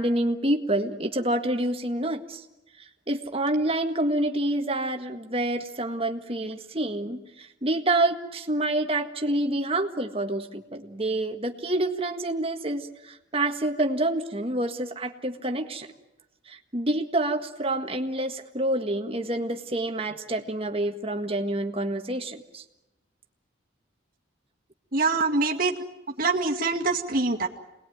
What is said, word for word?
abandoning people, it's about reducing noise. If online communities are where someone feels seen, detox might actually be harmful for those people. They, the key difference in this is passive consumption versus active connection. Detox from endless scrolling isn't the same as stepping away from genuine conversations. Yeah, maybe the problem isn't the screen time.